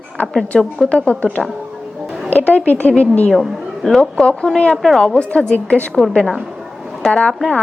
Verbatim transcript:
আপনার যোগ্যতা কতটা। এটাই পৃথিবীর নিয়ম। লোক কখনোই আপনার অবস্থা জিজ্ঞেস করবে না, তারা আপনার